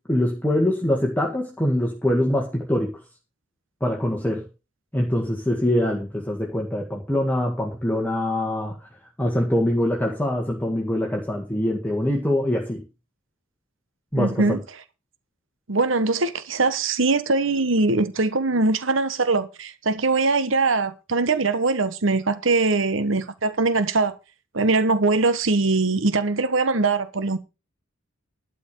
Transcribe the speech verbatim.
los pueblos, las etapas con los pueblos más pictóricos para conocer. Entonces es ideal. Entonces haz de cuenta de Pamplona, Pamplona a Santo Domingo de la Calzada, Santo Domingo de la Calzada al siguiente, bonito, y así vas Ujú. pasando. Bueno, entonces quizás sí estoy, estoy con muchas ganas de hacerlo. Sabes que voy a ir a justamente a mirar vuelos. Me dejaste, me dejaste bastante enganchada. Voy a mirar unos vuelos y, y también te los voy a mandar por los